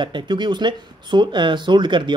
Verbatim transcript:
क्योंकि उसने सोल्ड कर दिया।